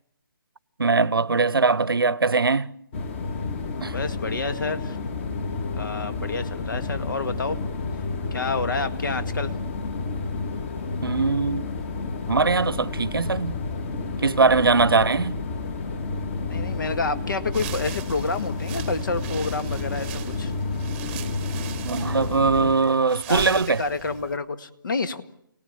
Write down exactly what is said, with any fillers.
मैं बहुत बढ़िया सर। आप बताइए, आप कैसे हैं? बस बढ़िया सर। आ, बढ़िया चल रहा है सर। और बताओ, क्या हो रहा है आपके यहाँ आजकल? हम्म, हमारे यहाँ तो सब ठीक है सर। किस बारे में जानना चाह रहे हैं? नहीं नहीं, मैंने कहा आपके यहाँ पे कोई ऐसे प्रोग्राम होते हैं क्या, कल्चरल प्रोग्राम वगैरह ऐसा कुछ? मतलब स्कूल लेवल पे? सांस्कृतिक कार्यक्रम वगैरह कुछ नहीं, इसको